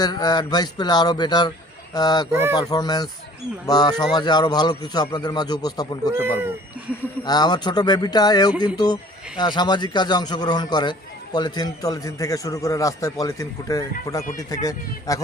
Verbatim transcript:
Advice পেলে আরও better কোনো পারফরমেন্স বা সমাজে আরও ভালো কিছু আপনাদের মাঝে উপস্থাপন করতে পারবো। আমার ছোট বেবিটা এও কিন্তু সামাজিক কাজে অংশগ্রহণ করে, পলিথিন টলিথিন থেকে শুরু করে রাস্তায় পলিথিন ফুটে ফোটাফুটি থেকে এখন